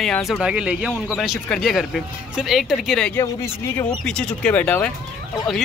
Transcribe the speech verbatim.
यहाँ से उठा के ले गया, उनको मैंने शिफ्ट कर दिया घर पे। सिर्फ एक टर्की रह गया, वो भी इसलिए कि वो पीछे छुप के बैठा हुआ है। और अगली